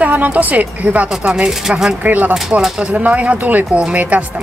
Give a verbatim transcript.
Tähän on tosi hyvä tota, niin vähän grillata puolet toiselle. Nämä on ihan tulikuumia tästä.